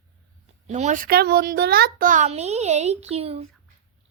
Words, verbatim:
নমস্কার বন্ধুরা, তো আমি এই কিউ